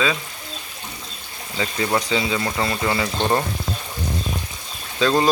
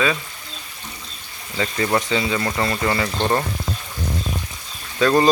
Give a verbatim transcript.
দেখতে পাচ্ছেন যে মোটামুটি অনেক বড়। এগুলো